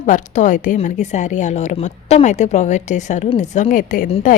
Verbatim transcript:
వర్క్తో అయితే మనకి శారీ ఆల్ ఓవర్ మొత్తం అయితే ప్రొవైడ్ చేశారు. నిజంగా అయితే ఎంత